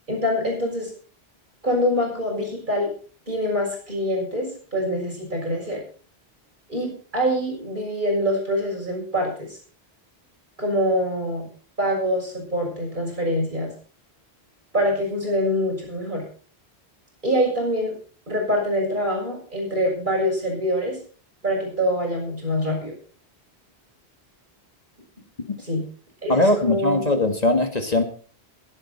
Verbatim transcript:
Entan- Entonces, cuando un banco digital tiene más clientes, pues necesita crecer. Y ahí dividen los procesos en partes, como pagos, soporte, transferencias, para que funcionen mucho mejor. Y ahí también reparten el trabajo entre varios servidores para que todo vaya mucho más rápido. Sí, A ese mí es lo que me llama mucho la como... atención es que siempre,